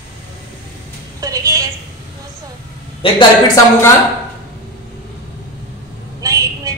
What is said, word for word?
एकदा रिपीट सांगू का? नाही, एक मिनिट